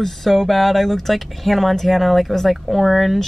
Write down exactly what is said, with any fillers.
was so bad. I looked like Hannah Montana, like it was like orange.